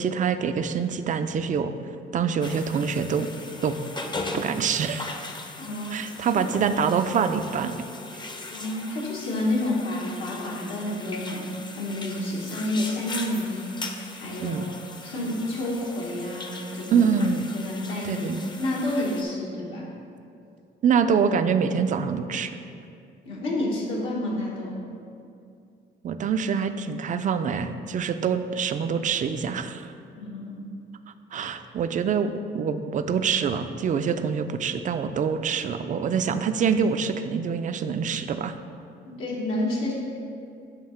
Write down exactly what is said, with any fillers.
其他还给个生鸡蛋，其实有当时有些同学都都不敢吃，他把鸡蛋打到饭里拌。他就喜欢那种滑滑滑的那种，他们就是香叶蛋啊，还有像秋葵啊，嗯，对对，纳豆也是对吧？纳豆我感觉每天早上都吃。那你吃得惯吗？纳豆？我当时还挺开放的哎，就是都什么都吃一下。我觉得我我都吃了，就有些同学不吃，但我都吃了。我我在想，他既然给我吃，肯定就应该是能吃的吧？对，能吃。